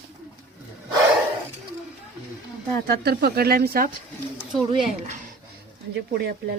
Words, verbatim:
आता हातात तर पकडला मी साप, सोडू यायला म्हणजे पुढे आपल्याला